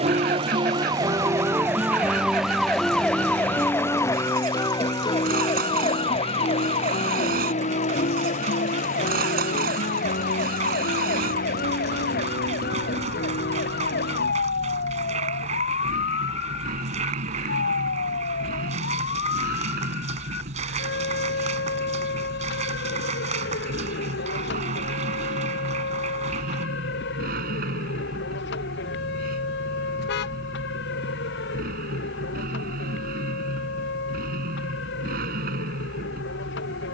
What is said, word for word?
(no speech)